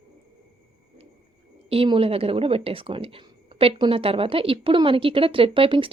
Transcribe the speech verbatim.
ఈ మూల దగ్గర కూడా పెట్టేసుకోండి. పెట్టుకున్న తర్వాత ఇప్పుడు మనకి ఇక్కడ థ్రెడ్ పైపింగ్